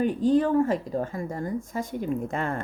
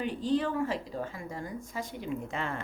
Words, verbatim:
이용하기도 한다는 사실입니다.